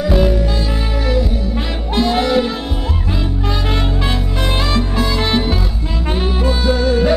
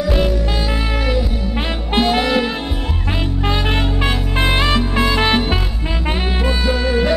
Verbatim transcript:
(no speech)